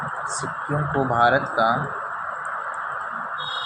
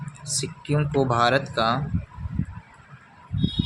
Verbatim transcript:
सिक्किम को भारत का